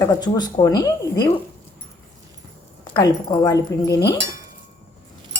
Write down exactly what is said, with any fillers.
జాగ్రత్తగా చూసుకొని ఇది కలుపుకోవాలి పిండిని.